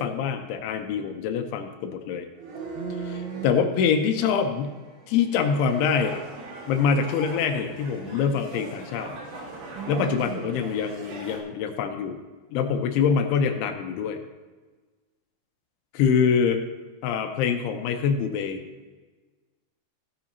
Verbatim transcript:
ฟังบ้างแต่ อาร์ แอนด์ บี ผมจะเลือกฟังเกือบหมดเลยแต่ว่าเพลงที่ชอบที่จำความได้มันมาจากช่วงแรกๆเลยที่ผมเริ่มฟังเพลงต่างชาติแล้วปัจจุบันผมก็ยังยังยังยังฟังอยู่แล้วผมก็คิดว่ามันก็ยังดังอยู่ด้วยคืออ่าเพลงของไมเคิลบูเบย์